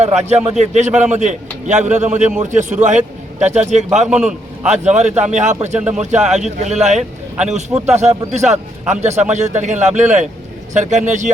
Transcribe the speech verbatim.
राज्यामध्ये देशभरामध्ये या विरोधामध्ये मोर्चे सुरू आहेत। त्याचाच एक भाग म्हणून आज जव्हार इथं आम्ही हा प्रचंड मोर्चा आयोजित केलेला आहे आणि उत्स्फूर्त असा प्रतिसाद आमच्या समाजाच्या त्या ठिकाणी लाभलेला आहे। सरकारने याची